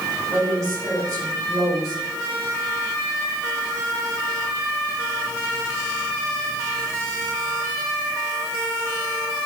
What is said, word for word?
when your spirit rose.